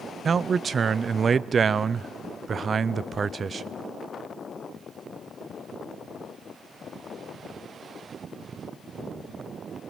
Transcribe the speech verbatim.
Count returned and laid down behind the partition.